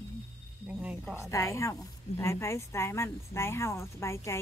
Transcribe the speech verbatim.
ยังไงก็สไตล์เฮาสไตล์ไผสไตล์มันสไตล์เฮาสบายใจ